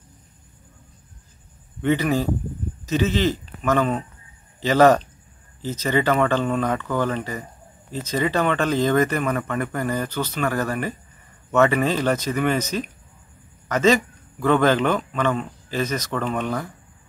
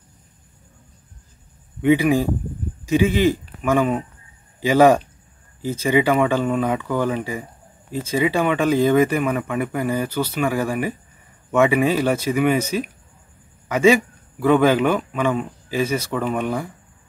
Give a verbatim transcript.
వీటిని తిరిగి మనము ఎలా ఈ చెర్రీ టమాటాలను నాటుకోవాలంటే, ఈ చెర్రీ టమాటాలు ఏవైతే మన పండిపోయినాయో చూస్తున్నారు కదండి, వాటిని ఇలా చిదిమేసి అదే గ్రో బ్యాగ్లో మనం వేసేసుకోవడం వలన